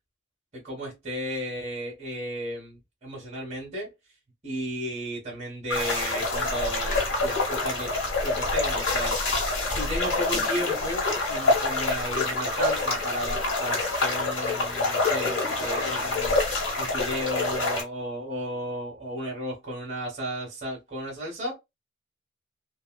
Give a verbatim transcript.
de cómo esté eh, emocionalmente y también de cuánto, de, de cuánto tiempo tenga. O sea, si tengo poco tiempo, me, me ayuda mejor a- para, para hacer, no sé, eh, un, un fideo o, o- o un arroz con una salsa, con una salsa.